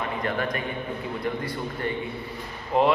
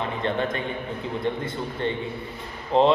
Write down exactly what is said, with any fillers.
पानी ज़्यादा चाहिए क्योंकि वो जल्दी सूख जाएगी। और